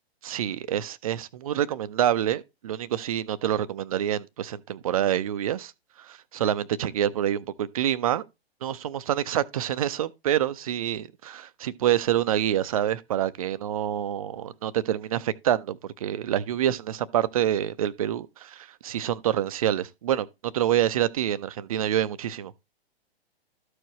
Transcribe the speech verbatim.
Sí, es, es muy recomendable. Lo único sí no te lo recomendaría en, pues, en temporada de lluvias. Solamente chequear por ahí un poco el clima. No somos tan exactos en eso, pero sí, sí puede ser una guía, ¿sabes? Para que no, no te termine afectando, porque las lluvias en esta parte de- del Perú sí son torrenciales. Bueno, no te lo voy a decir a ti, en Argentina llueve muchísimo.